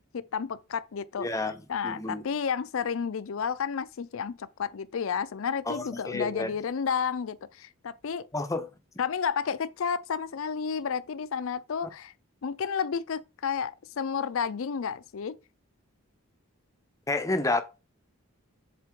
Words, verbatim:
hitam pekat gitu. Ya. Nah, hmm. tapi yang sering dijual kan masih yang coklat gitu ya. Sebenarnya itu oh, juga okay, udah okay. jadi rendang gitu. Tapi oh. kami nggak pakai kecap sama sekali. Berarti di sana tuh mungkin lebih ke kayak semur daging nggak sih? Kayaknya dak